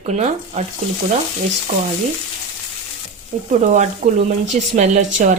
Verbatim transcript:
అటుకులు కూడా వేసుకోవాలి. ఇప్పుడు అటుకులు మంచి స్మెల్ వచ్చే